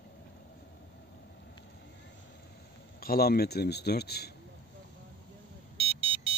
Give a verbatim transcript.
Kalan metremiz dört.